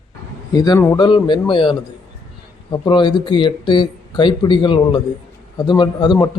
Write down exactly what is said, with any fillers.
இதன் உடல் மென்மையானது. அப்புறம் இதுக்கு எட்டு கைப்பிடிகள் உள்ளது. அது மட் அது மட்டும்